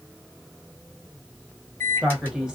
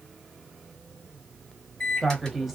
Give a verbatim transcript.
Socrates.